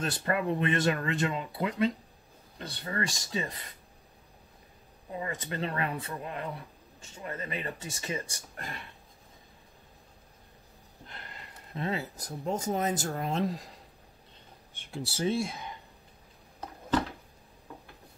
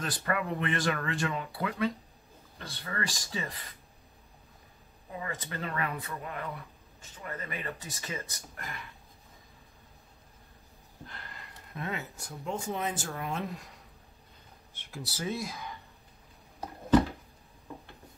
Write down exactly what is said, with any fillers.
This probably isn't original equipment. It's very stiff. Or it's been around for a while. That's why they made up these kits. Alright, so both lines are on. As you can see.